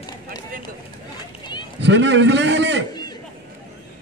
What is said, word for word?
శని విజయాలి.